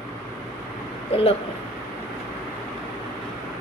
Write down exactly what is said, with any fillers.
Te loco.